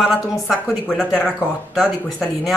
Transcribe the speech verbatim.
parlato un sacco di quella terracotta, di questa linea